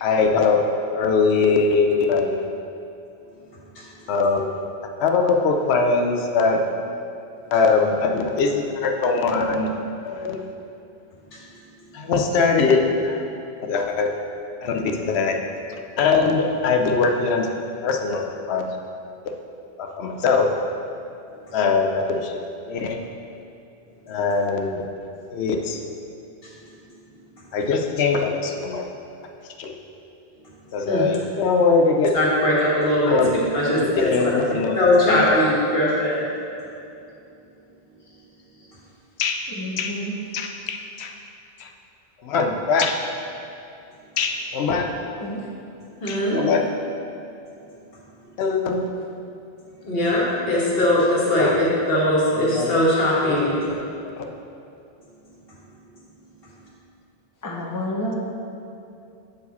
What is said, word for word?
I got up early, like um, I have a couple of clients that um, I do business card for one, and I haven't started that. I don't think today. And I've been working on some personal projects for myself, and I finished it painting. And it's, I just came up so much action. Because I don't want to get. Sorry to break up a little bit too much. It's getting a little choppy for a second. Mm-hmm. Come on, back. Come back. Mm-hmm. Come back. Hello. Yeah, it's still, it's like, it, those, it's so choppy. I wanna